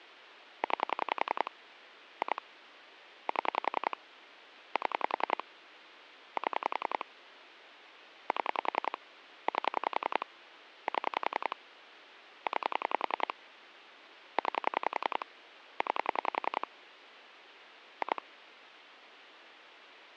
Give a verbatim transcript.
(no speech)